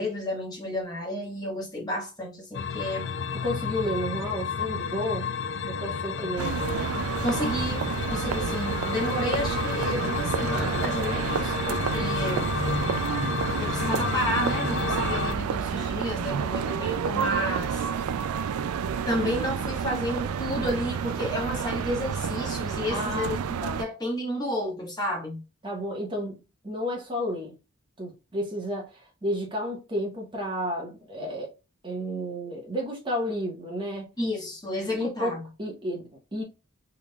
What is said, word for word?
da Mente Milionária e eu gostei bastante, assim, porque... Tu conseguiu ler normal, assim, de boa? Eu tô achando que não. Consegui, consegui sim. Demorei, acho que uma semana, mais ou menos, porque eu precisava parar, né? Não conseguia ler todos os dias, né? Mas também não fui fazendo tudo ali, porque é uma série de exercícios e esses ah. dependem um do outro, sabe? Tá bom, então não é só ler. Tu precisa dedicar um tempo para é, é, degustar o livro, né? Isso, executar. E, e, e